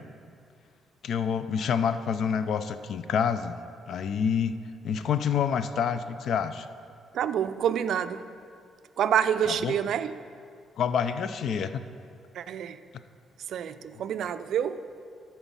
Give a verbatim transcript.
que eu me chamaram para fazer um negócio aqui em casa, aí a gente continua mais tarde, o que, que você acha? Tá bom, combinado. Com a barriga tá cheia, bom? Né? Com a barriga cheia. É, certo, combinado, viu?